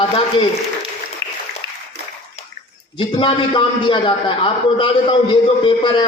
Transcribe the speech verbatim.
अदा के जितना भी काम दिया जाता है, आपको बता देता हूँ, ये जो पेपर है